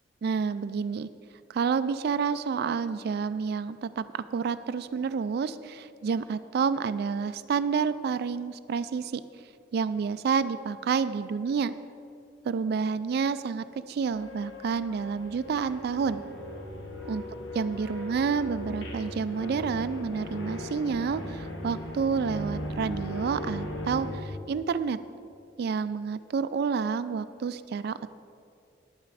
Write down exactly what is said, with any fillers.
Nah, begini. Kalau bicara soal jam yang tetap akurat terus-menerus, jam atom adalah standar paling presisi yang biasa dipakai di dunia. Perubahannya sangat kecil, bahkan dalam jutaan tahun. Untuk jam di rumah, beberapa jam modern menerima sinyal waktu lewat radio atau internet yang mengatur ulang waktu secara otomatis.